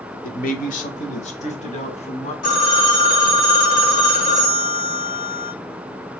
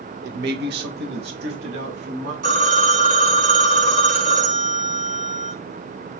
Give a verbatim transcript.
It may be something that's drifted out from my